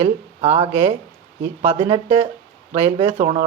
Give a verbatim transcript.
ആകെ പതിനെട്ട് റെയിൽവേ സോണുകൾ